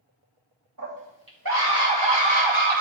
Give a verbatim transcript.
(no speech)